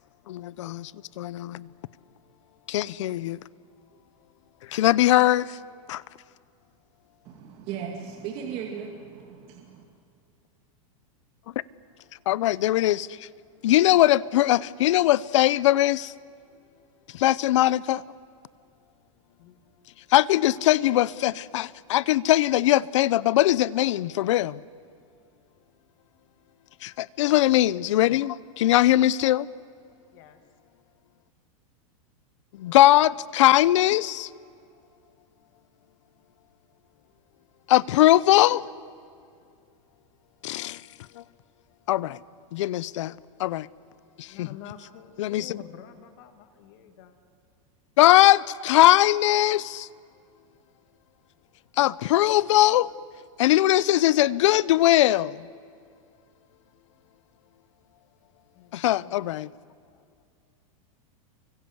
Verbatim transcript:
Oh my gosh, what's going on? Can't hear you. Can I be heard? Yes, we can hear you. Okay. All right, there it is. You know what a uh, you know what favor is, Pastor Monica? I can just tell you what fa- I, I can tell you that you have favor, but what does it mean for real? This is what it means. You ready? Can y'all hear me still? Yes. God's kindness, approval. All right, you missed that. All right. Let me see. God's kindness, approval, and you know what it says? It's a goodwill. All right.